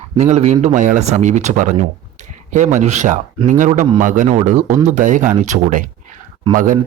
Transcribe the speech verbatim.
നിങ്ങൾ വീണ്ടും അയാളെ സമീപിച്ച് പറഞ്ഞു, ഹേ മനുഷ്യ, നിങ്ങളുടെ മകനോട് ഒന്ന് ദയ കാണിച്ചുകൂടെ? മകൻ